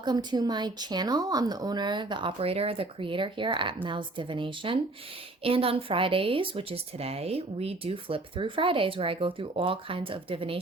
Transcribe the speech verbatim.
Welcome to my channel. I'm the owner, the operator, the creator here at Mel's Divination. And on Fridays, which is today, we do Flip Through Fridays, where I go through all kinds of divination